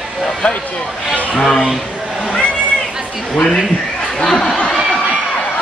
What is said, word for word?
Um, winning.